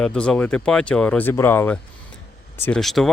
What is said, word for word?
Дозалити патіо, розібрали ці рештування.